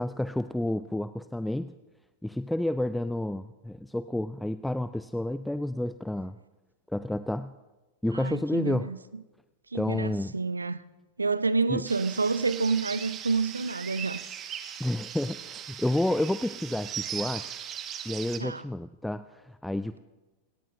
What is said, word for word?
os cachorros pro, pro acostamento e fica ali aguardando é, socorro. Aí para uma pessoa lá e pega os dois pra, pra tratar. E o cachorro sobreviveu. Que Então, gracinha. Eu até me emociono. Só você contar, eu já fico emocionada já. eu vou, eu vou pesquisar aqui, tu acha? E aí eu já te mando, tá? Aí de